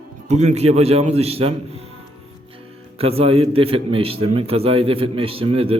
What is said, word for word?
Bugünkü yapacağımız işlem kazayı def etme işlemi. Kazayı def etme işlemi nedir?